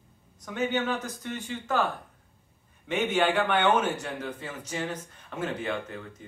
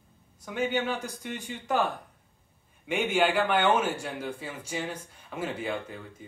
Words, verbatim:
So maybe I'm not the stooge you thought. Maybe I got my own agenda of feeling, Janice, I'm going to be out there with you.